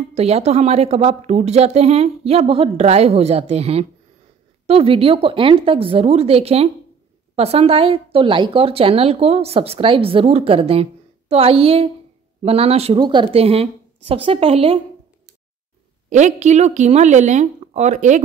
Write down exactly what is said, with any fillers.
तो या तो हमारे कबाब टूट जाते हैं या बहुत ड्राई हो जाते हैं। तो वीडियो को एंड तक ज़रूर देखें। पसंद आए तो लाइक और चैनल को सब्सक्राइब ज़रूर कर दें। तो आइए बनाना शुरू करते हैं। सबसे पहले एक किलो कीमा ले लें और एक